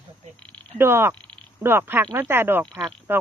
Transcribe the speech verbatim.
ดอกดอกผักเนาะจ้ะดอกผักดอก